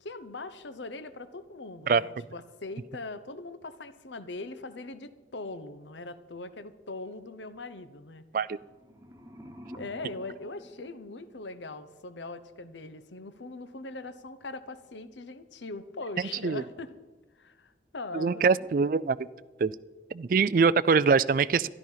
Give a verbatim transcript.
que abaixa as orelhas para todo mundo, Pra... né? Tipo, aceita todo mundo passar em cima dele e fazer ele de tolo. Não era à toa que era o tolo do meu marido, né? Marido. É, eu, eu achei muito legal sob a ótica dele, assim, no fundo, no fundo ele era só um cara paciente e gentil, poxa. Gentil. Ah. Não quer ser, e, e outra curiosidade também é que esse